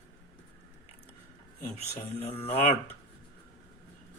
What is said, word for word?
epsilon naught